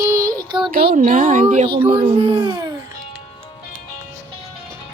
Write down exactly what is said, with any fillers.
Ikaw, ikaw na, hindi ako marunong.